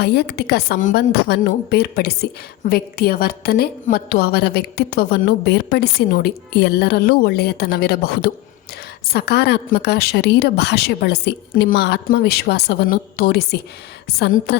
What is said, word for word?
ವೈಯಕ್ತಿಕ ಸಂಬಂಧವನ್ನು ಬೇರ್ಪಡಿಸಿ, ವ್ಯಕ್ತಿಯ ವರ್ತನೆ ಮತ್ತು ಅವರ ವ್ಯಕ್ತಿತ್ವವನ್ನು ಬೇರ್ಪಡಿಸಿ ನೋಡಿ. ಎಲ್ಲರಲ್ಲೂ ಒಳ್ಳೆಯತನವಿರಬಹುದು. ಸಕಾರಾತ್ಮಕ ಶರೀರ ಭಾಷೆ ಬಳಸಿ ನಿಮ್ಮ ಆತ್ಮವಿಶ್ವಾಸವನ್ನು ತೋರಿಸಿ. ಸಂತ್ರ